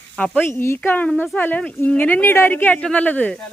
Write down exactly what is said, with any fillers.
അപ്പൊ ഈ കാണുന്ന സ്ഥലം ഇങ്ങനെ തന്നെ ഇടായിരിക്കും ഏറ്റവും നല്ലത്.